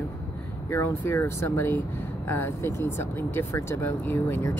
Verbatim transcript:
your own fear of somebody uh, thinking something different about you, and your